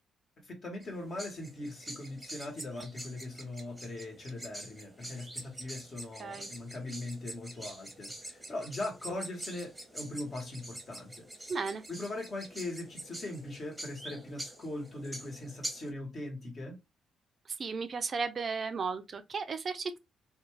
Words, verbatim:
Perfettamente normale sentirsi condizionati davanti a quelle che sono opere celeberrime, perché le aspettative sono Okay. immancabilmente molto alte. Però già accorgersene è un primo passo importante. Bene. Vuoi provare qualche esercizio semplice per restare più in ascolto delle tue sensazioni autentiche? Sì, mi piacerebbe molto. Che eserci